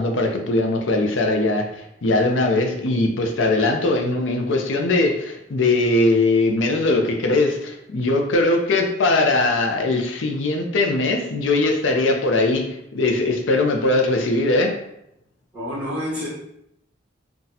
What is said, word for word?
para que pudiéramos realizar ya, ya de una vez. Y pues te adelanto, en, en cuestión de, de menos de lo que crees, yo creo que para el siguiente mes yo ya estaría por ahí. Es, espero me puedas recibir, ¿eh? Oh, no, ese...